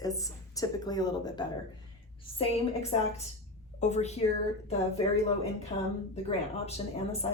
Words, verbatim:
is typically a little bit better. Same exact over here, the very low income, the grant option and the